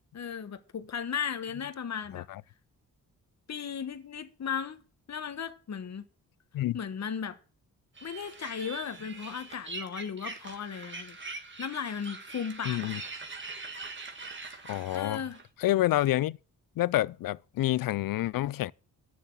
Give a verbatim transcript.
เออแบบผูกพันมากเรียนได้ประมาณแบบอ่าปีนิดๆมั้งแล้วมันก็เหมือนเหมือนอืมมันแบบไม่แน่ใจว่าแบบเป็นเพราะอากาศร้อนหรือว่าเพราะอะไรนะแบบน้ำลายมันฟูมปากอ่ะอืมอืมอ๋อเออ เอ้ยเวลาเลี้ยงนี่ได้เปิดแบบมีถังน้ำแข็ง